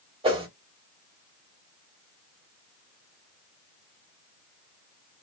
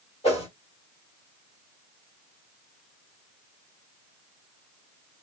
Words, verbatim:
(no speech)